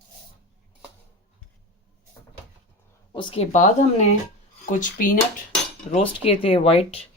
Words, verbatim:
उसके बाद हमने कुछ पीनट रोस्ट किए थे, वाइट